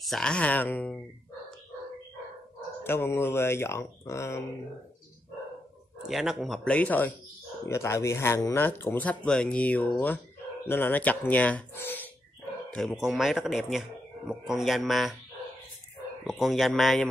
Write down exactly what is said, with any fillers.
xả hàng cho mọi người về dọn. À, giá nó cũng hợp lý thôi, do tại vì hàng nó cũng sắp về nhiều á nên là nó chặt nhà. Thử một con máy rất đẹp nha, một con Yanmar, một con Yanmar nha.